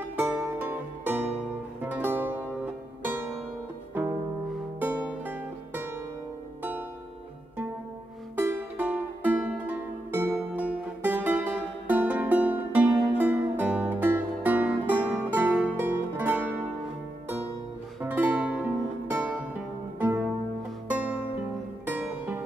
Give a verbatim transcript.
(no speech)